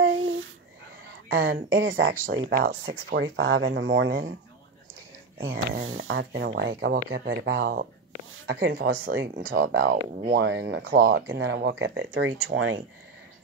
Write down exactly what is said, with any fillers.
Um, it is actually about six forty-five in the morning, and I've been awake. I woke up at about, I couldn't fall asleep until about one o'clock, and then I woke up at three twenty